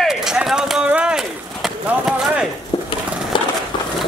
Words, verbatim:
Hey, that was all right. That was all right.